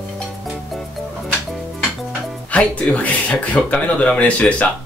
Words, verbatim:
はい、というわけでひゃくよっかめのドラム練習でした。